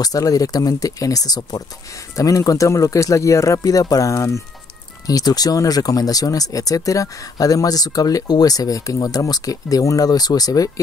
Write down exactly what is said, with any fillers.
ajustarla directamente en este soporte. También encontramos lo que es la guía rápida para instrucciones, recomendaciones, etcétera, además de su cable U S B, que encontramos que de un lado es U S B y